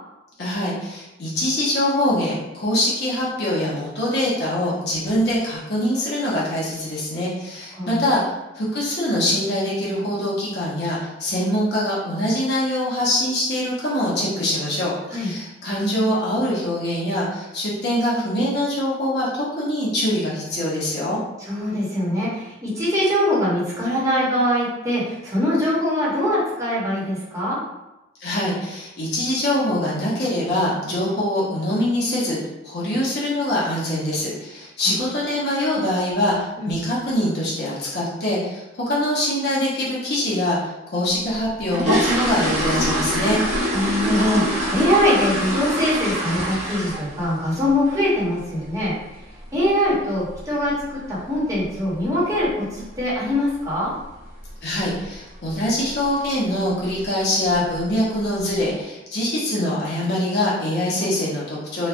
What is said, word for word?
はい。一時情報源、公式発表や元データを自分で確認するのが大切ですね。また、複数の信頼できる報道機関や専門家が同じ内容を発信しているかもチェックしましょう。はい。感情を煽る表現や出典が不明な情報は特に注意が必要ですよ。そうですよね。一時情報が見つからない場合って、その情報はどう扱えばいいですか？はい。一時情報がなければ、情報を鵜呑みにせず、保留するのが安全です。仕事で迷う場合は、うん。未確認として扱って、他の信頼できる記事や公式発表を待つのが役立ちますね。なるほど。エーアイ で自動生成された記事とか画像も増えてますよね。エーアイ と人が作ったコンテンツを見分けるコツってありますか？はい。同じ表現の繰り返しや文脈のずれ、事実の誤りが エーアイ 生成の特徴